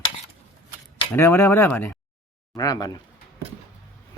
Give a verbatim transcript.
มาเด้อมาเด้อมาเด้อบัดนี้มาบ้าน